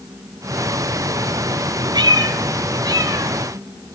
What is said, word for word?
(no speech)